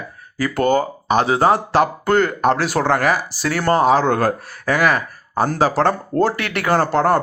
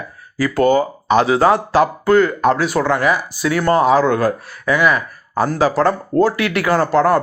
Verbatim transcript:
இப்போது அதுதான் தப்பு அப்படின்னு சொல்கிறாங்க சினிமா ஆர்வலர்கள். ஏங்க அந்த படம் ஓடிடிக்கான படம்